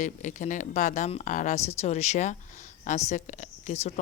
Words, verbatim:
এখানে বাদাম আর আছে সরিষা আছে কিছু